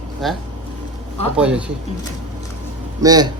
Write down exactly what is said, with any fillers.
Ha? Apa je cik? Meh.